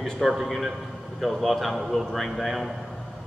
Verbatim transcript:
You can start the unit because a lot of times it will drain down.